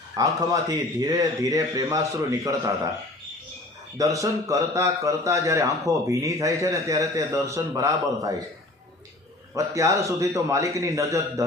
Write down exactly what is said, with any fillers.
આંખમાંથી ધીરે ધીરે પ્રેમાશ્રુ નીકળતા હતા. દર્શન કરતાં કરતાં જ્યારે આંખો ભીની થાય છે ને ત્યારે તે દર્શન બરાબર થાય છે. અત્યાર સુધી તો માલિકની નજર